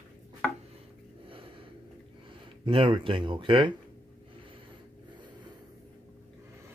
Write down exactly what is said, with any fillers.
and everything, okay?